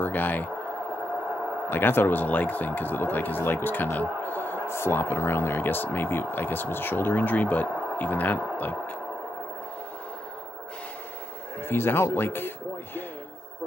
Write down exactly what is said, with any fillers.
guy. Like, I thought it was a leg thing because it looked like his leg was kind of flopping around there. I guess maybe, I guess it was a shoulder injury, but even that, like, if he's out, like,